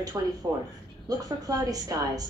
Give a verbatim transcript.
twenty-fourth. Look for cloudy skies.